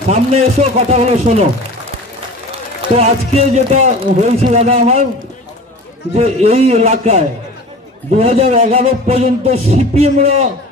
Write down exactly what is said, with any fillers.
সামনে এসো কথাগুলো শোনো। তো আজকে যেটা হয়েছে দাদা আমার, যে এই এলাকায় দু হাজার এগারো পর্যন্ত সিপিএমরা